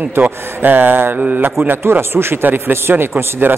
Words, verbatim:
eh, la cui natura suscita riflessioni e considerazioni